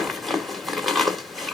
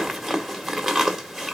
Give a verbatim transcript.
(no speech)